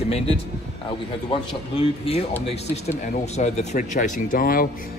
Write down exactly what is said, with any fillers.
recommended. Uh, we have the one-shot lube here on the system and also the thread chasing dial.